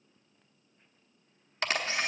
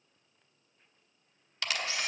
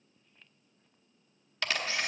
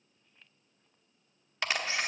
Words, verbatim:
(no speech)